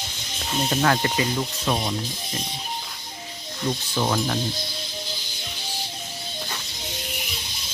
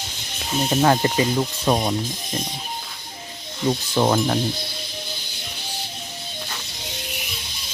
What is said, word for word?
นี่ก็น่าจะเป็นลูกศรลูกศรนั้น